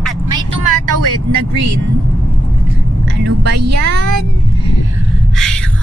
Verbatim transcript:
At may tumatawid na green. Ano ba yan?